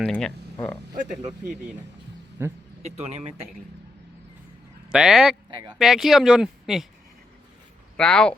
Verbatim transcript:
อย่างเงี้ยเออแต่รถพี่ดีนะไอตัวนี้ไม่แตกเลยแตกแตกเขี้ยมยนต์นี่ร้าว